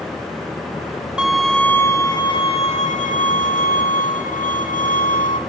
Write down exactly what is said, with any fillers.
(no speech)